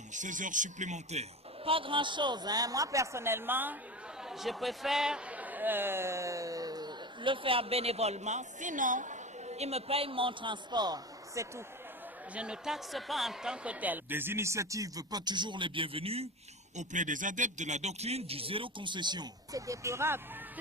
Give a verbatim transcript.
Ces heures supplémentaires. Pas grand-chose. Hein. Moi, personnellement, je préfère euh, le faire bénévolement. Sinon, ils me payent mon transport. C'est tout. Je ne taxe pas en tant que tel. Des initiatives pas toujours les bienvenues auprès des adeptes de la doctrine du zéro concession. C'est déplorable.